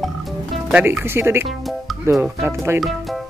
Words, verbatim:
Tadi ke situ dik. Tuh, ke atas lagi deh.